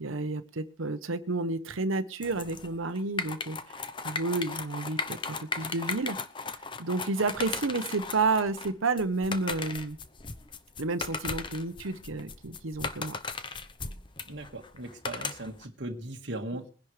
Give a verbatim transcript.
Il y a il y a peut-être peu c'est vrai que nous, on est très nature avec mon mari, donc on pour eux, ils ont envie peut-être un peu plus de ville. Donc ils apprécient, mais c'est pas, heu, c'est pas le même, hem, le même sentiment de plénitude que qu'ils qu'ils ont que moi. D'accord, l'expérience est un petit peu différente